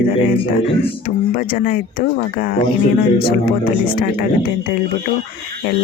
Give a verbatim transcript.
ಇದ್ದಾರೆ ಅಂತ ತುಂಬ ಜನ ಇತ್ತು. ಇವಾಗ ಇನ್ನೇನೋ ಇನ್ನು ಸ್ವಲ್ಪ ಹೊತ್ತಲ್ಲಿ ಸ್ಟಾರ್ಟ್ ಆಗುತ್ತೆ ಅಂತ ಹೇಳ್ಬಿಟ್ಟು ಎಲ್ಲ